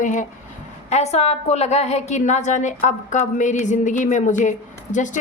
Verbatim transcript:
हैं। ऐसा आपको लगा है कि ना जाने अब कब मेरी ज़िंदगी में मुझे जस्टिस